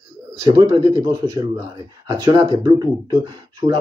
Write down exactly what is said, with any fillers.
Se voi prendete il vostro cellulare, azionate Bluetooth sulla